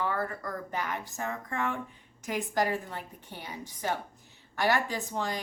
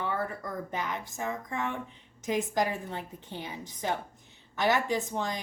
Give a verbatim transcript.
hard or bagged sauerkraut tastes better than like the canned. So I got this one.